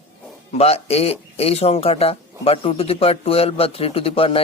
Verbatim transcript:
বা এই এই সংখ্যাটা বা two to the power twelve বা three to the power nine